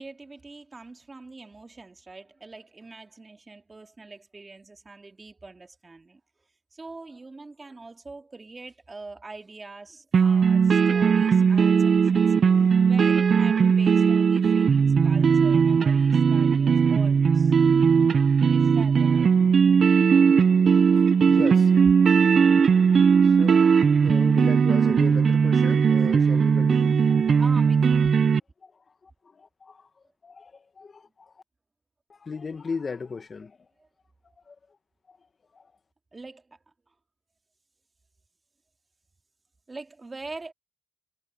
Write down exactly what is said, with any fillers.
Creativity comes from the emotions, right? Like imagination, personal experiences, and the deep understanding. So, human can also create uh, ideas, art, stories, and solutions where it might be based on the feelings, culture, memories, values, all this. Is that right? Yes. So, uh, would you like to ask any another question, or shall we continue? Ah, we can. Please, then please add a question. Like, like where